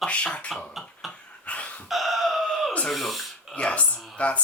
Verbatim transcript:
a shackle. So look, yes, that's